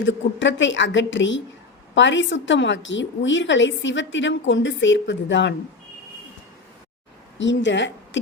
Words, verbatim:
இது குற்றத்தை அகற்றி பரிசுத்தமாக்கி உயிர்களை சிவத்திடம் கொண்டு சேர்ப்பதுதான். இந்த